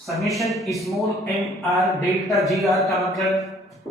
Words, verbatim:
summation small M R delta G are का मतलब